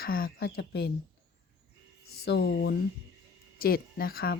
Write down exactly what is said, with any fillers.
ค่าก็จะเป็นศูนย์เจ็ดนะคะ